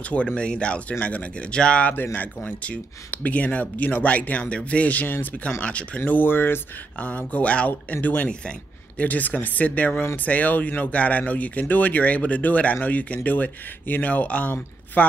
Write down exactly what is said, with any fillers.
toward a million dollars. They're not going to get a job. They're not going to begin to, you know, write down their visions, become entrepreneurs, um, go out and do anything. They're just going to sit in their room and say, oh, you know, God, I know you can do it. You're able to do it. I know you can do it. You know, um,